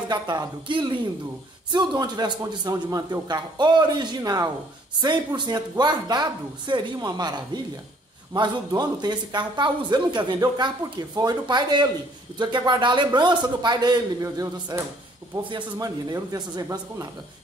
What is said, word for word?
resgatado. Que lindo! Se o dono tivesse condição de manter o carro original, cem por cento guardado, seria uma maravilha. Mas o dono tem esse carro para uso. Ele não quer vender o carro porque foi do pai dele. Então ele quer guardar a lembrança do pai dele, meu Deus do céu. O povo tem essas manias, né? Eu não tenho essas lembranças com nada.